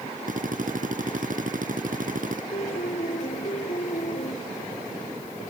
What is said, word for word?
(no speech)